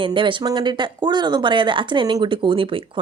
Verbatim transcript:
എൻ്റെ വിഷമം കണ്ടിട്ട് കൂടുതലൊന്നും പറയാതെ അച്ഛൻ എന്നെയും കൂട്ടി കൂന്നിപ്പോയി.